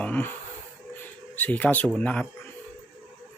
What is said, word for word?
สี่เก้าศูนย์นะครับ